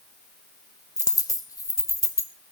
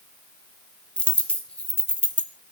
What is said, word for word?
(no speech)